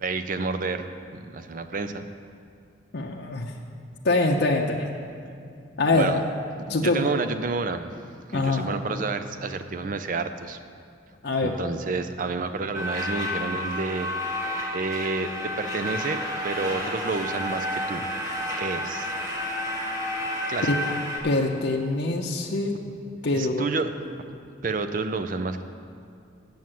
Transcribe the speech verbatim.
Ey, ¿qué es morder? Nació en la prensa. Mm, Está bien, está bien, está bien. A Bueno, ver, su yo tengo una, turno. yo tengo una. Que yo soy bueno para Ajá. saber acertijos, me sé hartos. A ver, pues. Entonces, a mí me acuerdo que alguna vez me dijeron el de eh, te pertenece, pero otros lo usan más que tú. ¿Qué es? Te Clásico. pertenece, Es pero tuyo, pero otros lo usan más.